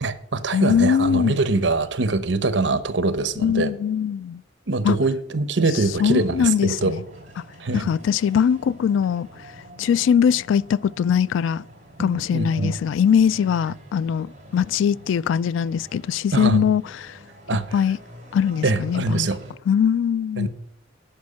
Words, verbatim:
えまあ、タイうーはね、あの、ん。緑がとにかく豊かなところですうんうので、ん。まあ、どこあ、行っても綺麗といえば綺麗なんでそうなんすけれど、ですね。あ、なんか私、バンコクの中心部しか行ったことないからかもしれうんうん。ないですが、イメージは、あの、街っていう感じなんですけど、自然あもいっあ、ぱいあるんですかええ、ね、あるんですよ。バンコク。うーん。